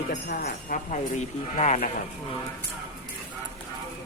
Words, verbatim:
กระทะพระไพรีพีหน้านะครับ